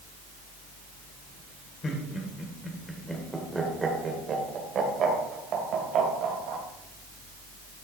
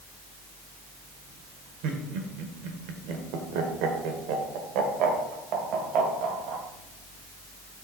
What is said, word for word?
(no speech)